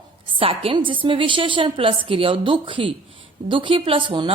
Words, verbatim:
second, जिसमें विशेषण plus क्रिया, दुखी, दुखी प्लस होना